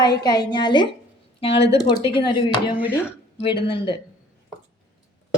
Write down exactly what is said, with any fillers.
ആയി കഴിഞ്ഞാൽ ഞങ്ങളിത് പൊട്ടിക്കുന്ന ഒരു വീഡിയോ കൂടി വിടുന്നുണ്ട്.